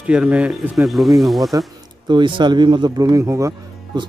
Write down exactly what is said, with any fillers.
Year में इसमें blooming हुआ था, तो इस साल भी मतलब ब्लूमिंग होगा।